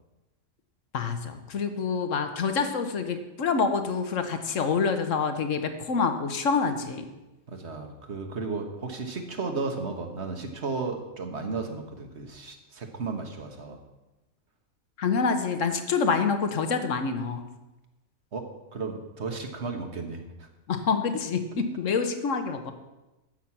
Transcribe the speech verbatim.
맞아. 그리고 막 겨자 소스 이렇게 뿌려 먹어도 그랑 같이 어울려져서 되게 매콤하고 시원하지. 맞아. 그 그리고 혹시 식초 넣어서 먹어? 나는 식초 좀 많이 넣어서 먹거든. 그 시- 새콤한 맛이 좋아서. 당연하지. 난 식초도 많이 넣고 겨자도 많이 넣어. 어? 그럼 더 시큼하게 먹겠네. 어, 그치. 매우 시큼하게 먹어.